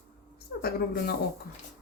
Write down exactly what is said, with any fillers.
Все так роблю на око.